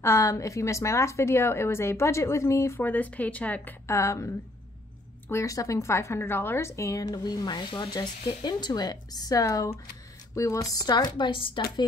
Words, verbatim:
Um, if you missed my last video, it was a budget with me for this paycheck. Um, we are stuffing five hundred dollars and we might as well just get into it. So we will start by stuffing